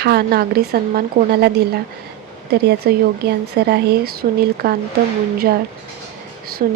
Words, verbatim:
हा नागरी सन्मान कोणाला दिला? तर याचं योग्य आन्सर आहे सुनीलकांत मुंजाळ. सुनील